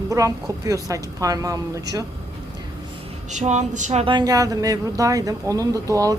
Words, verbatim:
Buram kopuyor sanki, parmağımın ucu. Şu an dışarıdan geldim, Ebru'daydım. Onun da doğal